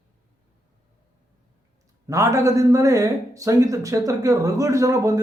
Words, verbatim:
ನಾಟಕದಿಂದಲೇ ಸಂಗೀತ ಕ್ಷೇತ್ರಕ್ಕೆ ರಗಡ್ ಜನ ಬಂದಿದ್ದಾರೆ.